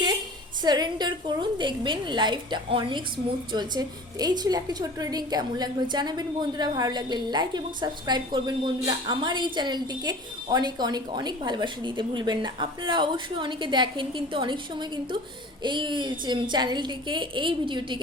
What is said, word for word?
Surrender করুন, দেখবেন লাইফটা অনেক স্মুথ চলছে। এই ছিল একটি ছোট্ট রিডিং, কেমন লাগলো জানাবেন বন্ধুরা। ভালো লাগলে লাইক এবং সাবস্ক্রাইব করবেন বন্ধুরা। আমার এই চ্যানেলটিকে অনেক অনেক অনেক ভালোবাসা দিতে ভুলবেন না। আপনারা অবশ্যই অনেকে দেখেন, কিন্তু অনেক সময় কিন্তু এই চ্যানেলটিকে এই ভিডিওটিকে